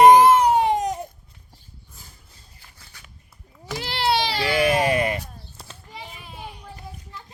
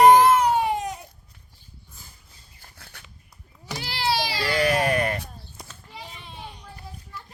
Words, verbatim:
બે